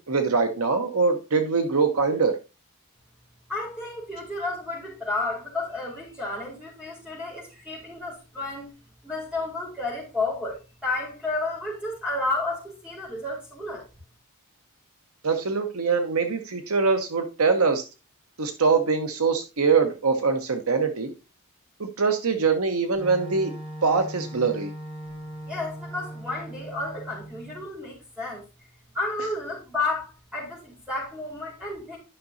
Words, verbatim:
with right now, or did we grow kinder? I think future us would be proud because every challenge we face today is shaping the strength wisdom will carry forward. Time travel would just allow us to see the results sooner. Absolutely, and maybe future us would tell us to stop being so scared of uncertainty, to trust the journey even when the path is blurry. Yes, because one day all the confusion will make sense and we'll look back at this exact moment and think